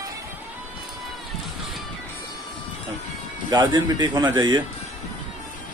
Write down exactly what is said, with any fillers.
Guardian भी ठीक होना चाहिए।